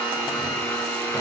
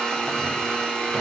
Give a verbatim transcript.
(no speech)